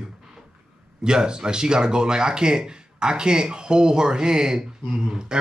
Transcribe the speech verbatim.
Yes, like she gotta go. Like I can't, I can't hold her hand. Mm-hmm.